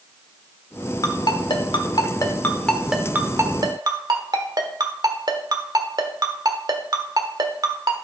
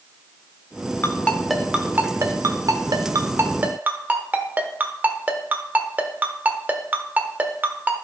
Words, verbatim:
(no speech)